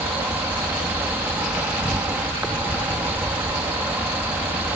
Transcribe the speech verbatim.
(no speech)